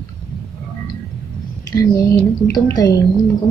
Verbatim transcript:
Ăn vậy thì nó cũng tốn tiền nhưng mà cũng